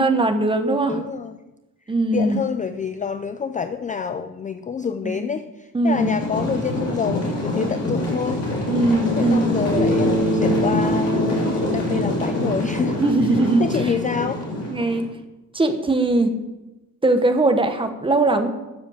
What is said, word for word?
Hơn lò nướng, đúng Đúng không? rồi, tiện hơn Ừm. bởi vì lò nướng không phải lúc nào mình cũng dùng đến ấy. Thế là nhà có Ừm. nồi chiên không dầu thì cứ thế tận dụng thôi. Ừm, Thế xong ừm. rồi lại, ờ, chuyển qua đam mê làm bánh rồi. Thế chị thì sao? Ngày chị thì từ cái hồi đại học lâu lắm